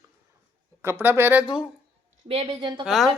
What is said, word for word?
કપડા પહેરે તું બે બે જણ તો